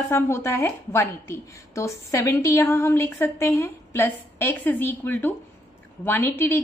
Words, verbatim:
सम होता है one eighty, तो सेवेंटी यहां हम लिख सकते हैं plus x is equal to one eighty degree